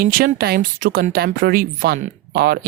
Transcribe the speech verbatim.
ancient times to contemporary one or